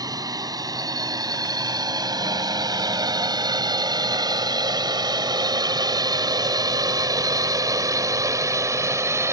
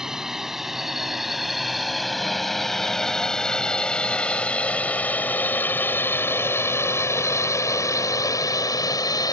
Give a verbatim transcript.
(no speech)